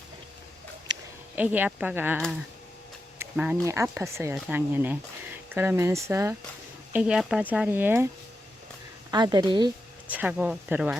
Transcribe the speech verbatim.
애기 아빠가 많이 아팠어요, 작년에. 그러면서 애기 아빠 자리에 아들이 차고 들어왔,